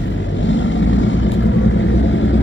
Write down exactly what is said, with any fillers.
(no speech)